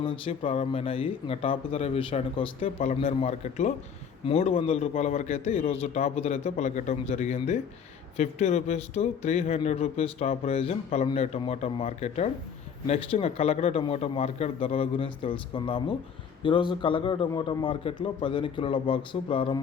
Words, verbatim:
నుంచి ప్రారంభమైనాయి. ఇంకా టాప్ ధర విషయానికి వస్తే పలమనేరు మార్కెట్లో మూడు వందల రూపాయల వరకు అయితే ఈరోజు టాప్ ధర అయితే పలకటం జరిగింది. Fifty rupees to three hundred rupees top praise in Palamaner tomato market. Next ఇంకా కలకడ టమోటా మార్కెట్ ధరల గురించి తెలుసుకుందాము. ఈరోజు కలకడ టమోటా మార్కెట్లో పదిహేను కిలోల బాక్సు ప్రారంభ